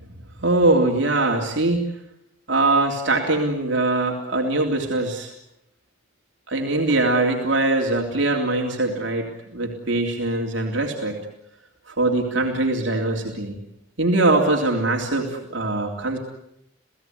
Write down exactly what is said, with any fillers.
Oh, yeah, see, uh, starting uh, a new business in India requires a clear mindset, right, with patience and respect for the country's diversity. India offers a massive uh,